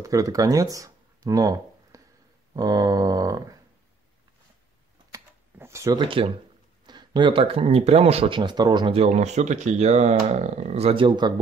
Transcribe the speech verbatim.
открытый конец, но э, все-таки, ну я так не прям уж очень осторожно делал, но все-таки я задел как бы